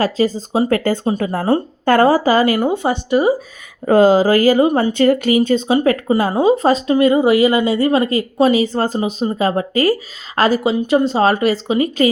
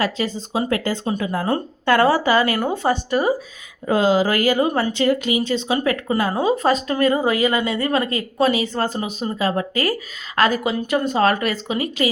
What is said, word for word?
Cut చేసేసుకొని పెట్టేసుకుంటున్నాను. తర్వాత నేను ఫస్ట్ రొయ్యలు మంచిగా క్లీన్ చేసుకొని పెట్టుకున్నాను. ఫస్ట్ మీరు రొయ్యలు అనేది మనకి ఎక్కువ నీసు వాసన వస్తుంది కాబట్టి అది కొంచెం సాల్ట్ వేసుకొని క్లీన్